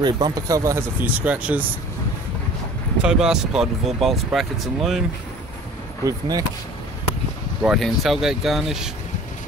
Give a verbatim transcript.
Rear bumper cover has a few scratches. Tow bar supplied with all bolts, brackets and loom. With neck. Right hand tailgate garnish.